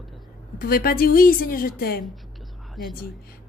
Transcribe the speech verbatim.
Vous ne pouvez pas dire oui, Seigneur, je t'aime. Il a dit,